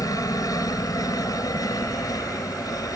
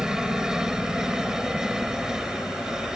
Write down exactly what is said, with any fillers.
(no speech)